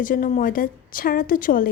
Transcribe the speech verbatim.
এজন্য ময়দা ছাড়া তো চলে।